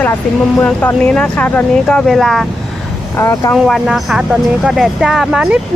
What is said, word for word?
ตลาดสี่มุมเมืองตอนนี้นะคะตอนนี้ก็เวลากลางวันนะคะตอนนี้ก็แดดจ้ามานิด